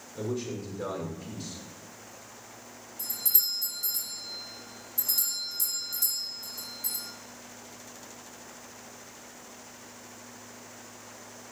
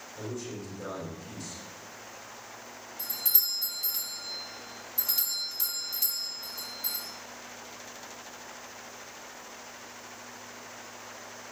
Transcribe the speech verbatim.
I wish him to die in peace.